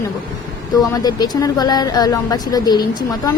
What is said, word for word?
নেব। তো আমাদের পেছনের গলার লম্বা ছিল দেড় ইঞ্চি মতো।